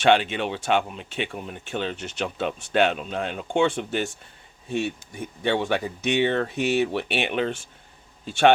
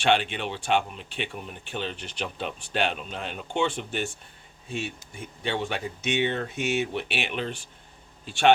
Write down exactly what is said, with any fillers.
tried to get over top of him and kick him, and the killer just jumped up and stabbed him. Now, in the course of this, he, he there was like a deer head with antlers. He tried